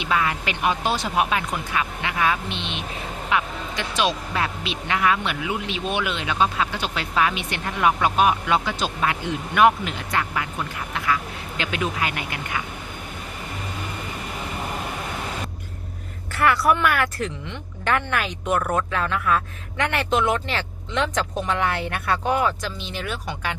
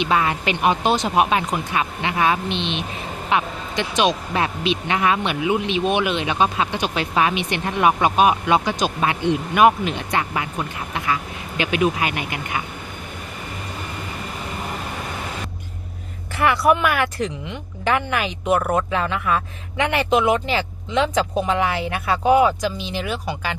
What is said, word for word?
บานเป็นออโต้เฉพาะบานคนขับนะคะมีปรับกระจกแบบบิดนะคะเหมือนรุ่น Revo เลยแล้วก็พับกระจกไฟฟ้ามีเซ็นทรัลล็อกแล้วก็ล็อกกระจกบานอื่นนอกเหนือจากบานคนขับนะคะเดี๋ยวไปดูภายในกันค่ะค่ะเข้ามาถึงด้านในตัวรถแล้วนะคะด้านในตัวรถเนี่ยเริ่มจากพวงมาลัยนะคะก็จะมีในเรื่องของการ